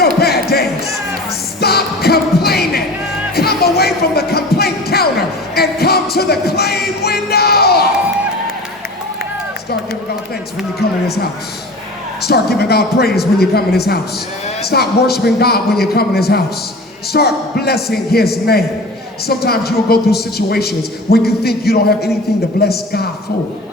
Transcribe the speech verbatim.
your bad days. Stop complaining. Come away from the complaint counter and come to the claim window. Start giving God thanks when you come in his house. Start giving God praise when you come in his house. Stop worshiping God when you come in his house. Start blessing his name. Sometimes you'll go through situations where you think you don't have anything to bless God for.